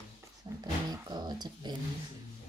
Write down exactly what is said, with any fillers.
ส่วนตัวนี้ก็จะเป็น